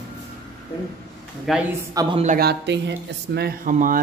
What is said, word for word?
guys अब हम लगाते हैं इसमें हमारा